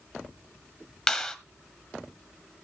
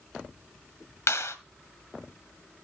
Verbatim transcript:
(no speech)